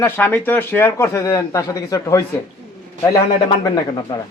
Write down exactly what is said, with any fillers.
আপনার স্বামী তো শেয়ার করছে যে তার সাথে কিছু একটা হয়েছে, তাইলে এখন এটা মানবেন না কেন আপনারা?